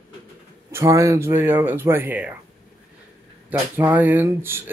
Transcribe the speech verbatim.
Triands video as well here. That Triands